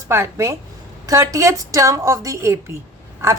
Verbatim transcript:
part में thirtieth term of the AP आप